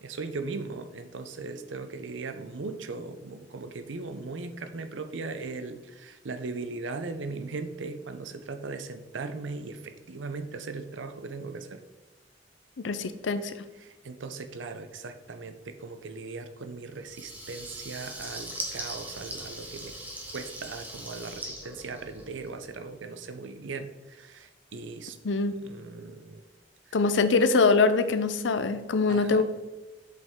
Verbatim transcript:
soy yo mismo, entonces tengo que lidiar mucho, como que vivo muy en carne propia el, las debilidades de mi mente cuando se trata de sentarme y efectivamente hacer el trabajo que tengo que hacer. Resistencia. Entonces, claro, exactamente, como que lidiar con mi resistencia al caos, al- a, lo que me cuesta, como a la resistencia a aprender o a hacer algo que no sé muy bien. Y, s- Mm. mm, Como sentir ese dolor de que no sabes, como no te, ajá,